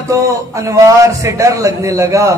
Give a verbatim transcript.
तो अनवार से डर लगने लगा।